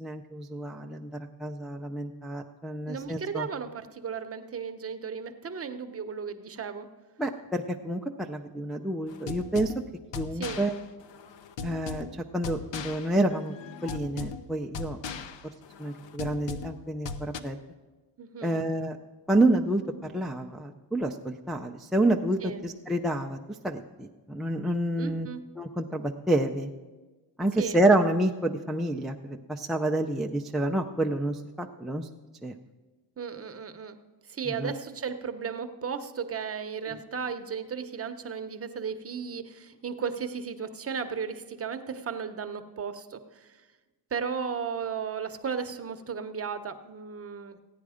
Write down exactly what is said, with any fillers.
neanche usuale andare a casa a lamenta cioè nel Non mi senso credevano particolarmente i miei genitori, mettevano in dubbio quello che dicevo. Beh, perché comunque parlavi di un adulto. Io penso che Sì. chiunque ehm, cioè quando quando noi eravamo piccoline, poi io forse sono anche più grande di te, quindi ancora peggio, Mh-mh. ehm, quando un adulto parlava tu lo ascoltavi. Se un adulto ti Sì. sgridava tu stavi zitto, non non Mh-mh. non controbattevi. Anche se Sì. era un amico di famiglia che passava da lì e diceva: "No, quello non si fa, quello non si faceva." Mh, mh, mh, mh. Sì, Mh-mh. adesso c'è il problema opposto che in realtà i genitori si lanciano in difesa dei figli in qualsiasi situazione aprioristicamente e fanno il danno opposto. Però la scuola adesso è molto cambiata, mhmm